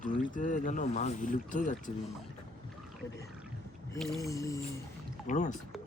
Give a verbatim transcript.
নদীতে যেন মাছ বিলুপ্ত হয়ে যাচ্ছে। বড় মাছ